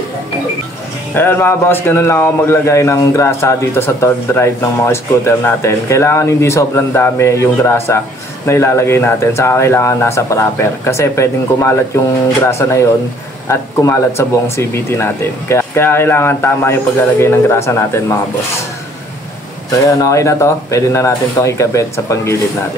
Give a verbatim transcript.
Ayan mga boss, ganun lang ako maglagay ng grasa dito sa third ride ng mga scooter natin. Kailangan hindi sobrang dami yung grasa na ilalagay natin, saka kailangan nasa proper. Kasi pwedeng kumalat yung grasa na yon at kumalat sa buong C V T natin. Kaya, kaya kailangan tama yung paglalagay ng grasa natin mga boss. So yan, okay na to. Pwede na natin itong ikabit sa panggilid natin.